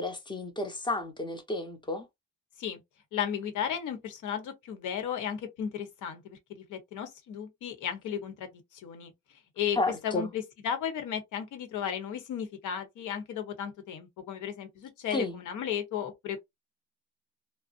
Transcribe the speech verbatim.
Resti interessante nel tempo? Sì, l'ambiguità rende un personaggio più vero e anche più interessante perché riflette i nostri dubbi e anche le contraddizioni. E questa Certo. complessità poi permette anche di trovare nuovi significati anche dopo tanto tempo, come per esempio succede Sì. con Amleto oppure